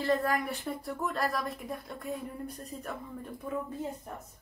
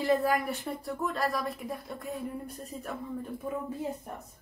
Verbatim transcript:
Viele sagen, das schmeckt so gut, also habe ich gedacht, okay, du nimmst das jetzt auch mal mit und probierst das.